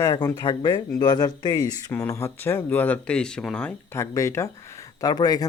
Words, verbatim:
এখন থাকবে দু হাজার তেইশ মনে হচ্ছে, দু হাজার তেইশে মনে হয় থাকবে এটা। তারপরে এখান